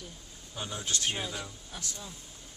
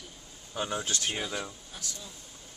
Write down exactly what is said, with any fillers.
Oh no, just here though. I saw.